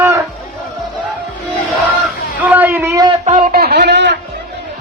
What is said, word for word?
জুলাই নিয়ে তালবাহানা